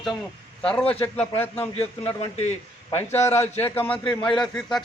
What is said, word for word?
సర్వశక్తుల ప్రయత్నం చేస్తున్నటువంటి పంచాయతీరాజ్ శాఖ మంత్రి మహిళా శీర్ష